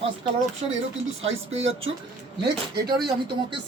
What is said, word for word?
First colour option, এরও কিন্তু size পেয়ে যাচ্ছ। নেক্সট এটারই আমি তোমাকে